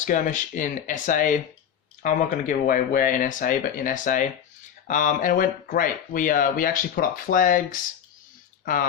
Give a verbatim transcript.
skirmish in S A. I'm not going to give away where in S A, but in S A. Um, and it went great. We uh, we actually put up flags. Um,